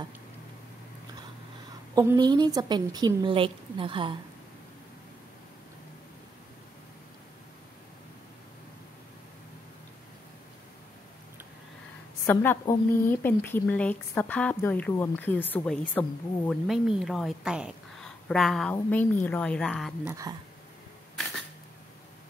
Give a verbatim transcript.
องค์นี้นี่จะเป็นพิมพ์เล็กนะคะสำหรับองค์นี้เป็นพิมพ์เล็กสภาพโดยรวมคือสวยสมบูรณ์ไม่มีรอยแตกร้าวไม่มีรอยรานนะคะ